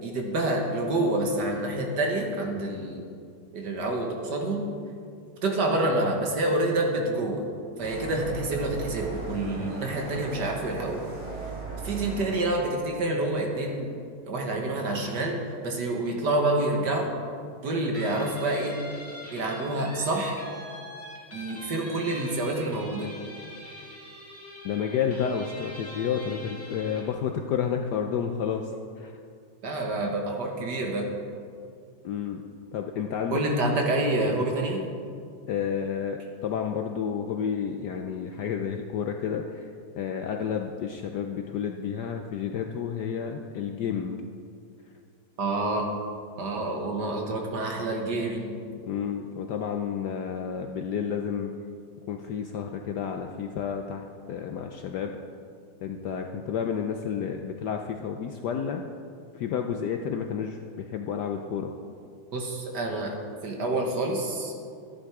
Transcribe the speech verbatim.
يدبها لجوه بس على الناحيه التانيه عند ال- اللي العود قصادهم، بتطلع بره الملعب، بس هي اوريدي دبت جوه، فهي كده هتتحسب له هتتحسب له والناحيه التانيه مش هيعرفوا يلحقوا. في تيم تاني يلعب بتكتيك تاني اللي هما اتنين، واحد على اليمين وواحد على الشمال، بس ي- ويطلعوا بقى ويرجعوا. دول اللي بيعرفوا بقى ايه يلعبوها صح، يقفلوا كل الزوايا اللي موجوده. ده مجال بقى واستراتيجيات، انا كنت آه، بخبط الكرة هناك في ارضهم خلاص. لا ده ده ده حوار كبير ده. امم طب انت قول لي عندك. انت عندك اي هوبي تاني؟ آه طبعا برضو هوبي، يعني حاجة زي الكورة كده. آه اغلب الشباب بيتولد بيها في جيناته، هي الجيمنج. اه اه، وما ادراك ما احلى الجيمنج. مم. وطبعا آه، بالليل لازم يكون في سهرة كده على فيفا تحت آه، مع الشباب. انت كنت بقى من الناس اللي بتلعب فيفا وبيس، ولا في بقى جزئيات تانية ما كانوش بيحبوا ألعاب الكورة؟ بص انا في الاول خالص